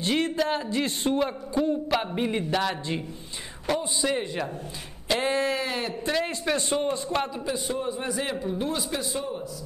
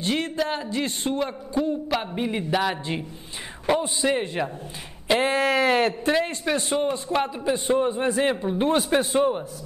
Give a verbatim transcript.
medida de sua culpabilidade. Ou seja, é, três pessoas, quatro pessoas, um exemplo, duas pessoas.